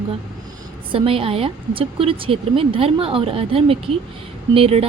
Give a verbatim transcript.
समय आया जब कुरुक्षेत्र में धर्म और अधर्म की निर्णय